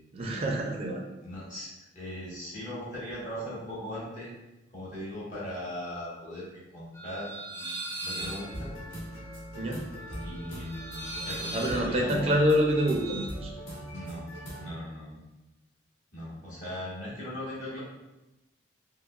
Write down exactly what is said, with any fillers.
No, sí, eh, sí me gustaría trabajar un poco antes, como te digo, para poder encontrar lo que me gusta ¿Ya? y eso Ah, pero no estáis tan claro de lo que te gusta entonces. no, no, no, no, no. O sea, no es que no lo tenga claro,